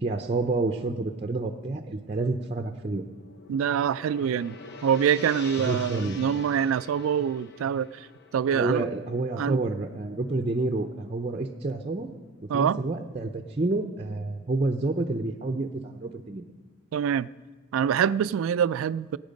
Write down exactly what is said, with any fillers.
في عصابه وشرطه بيطاردها وبتاع، انت لازم تتفرج على الفيلم ده. ده حلو يعني. هو بيحكي عن ال- جدا. ان هم يعني عصابة وبتاع. طب يعني هو انا هو انا يعتبر آه، روبرت دينيرو آه، هو رئيس العصابه، وفي نفس اه الوقت الباتشينو آه، هو الضابط اللي بيحاول يقبض على روبرت دينيرو. تمام. انا بحب اسمه ايه ده، بحب